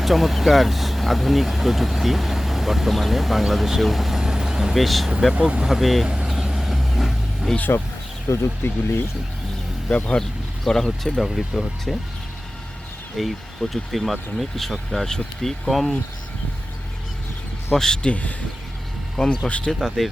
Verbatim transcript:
চমৎকার আধুনিক প্রযুক্তি বর্তমানে বাংলাদেশেও বেশ ব্যাপকভাবে এইসব প্রযুক্তিগুলি ব্যবহার করা হচ্ছে, ব্যবহৃত হচ্ছে। এই প্রযুক্তির মাধ্যমে কৃষকরা সত্যি কম কষ্টে কম কষ্টে তাদের